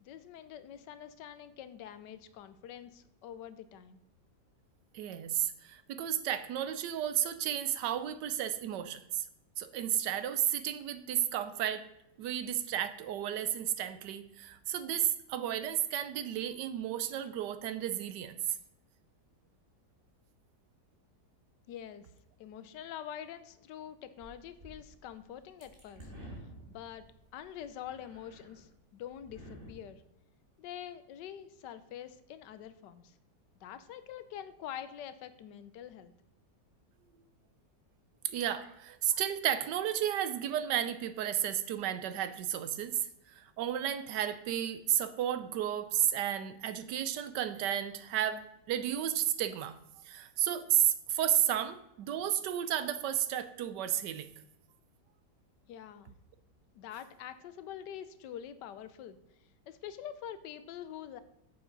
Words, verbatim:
This min- misunderstanding can damage confidence over the time. Yes, because technology also changed how we process emotions. So instead of sitting with discomfort, we distract overless instantly. So this avoidance can delay emotional growth and resilience. Yes, emotional avoidance through technology feels comforting at first, but unresolved emotions don't disappear. They resurface in other forms. That cycle can quietly affect mental health. Yeah, still, technology has given many people access to mental health resources. Online therapy, support groups, and educational content have reduced stigma. So, s- for some, those tools are the first step towards healing. Yeah, that accessibility is truly powerful, especially for people who lack